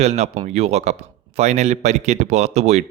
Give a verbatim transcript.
പോർച്ചുഗലിനൊപ്പം euro cup ഫൈനലിൽ പരിക്കേറ്റ് പുറത്തുപോയിട്ട്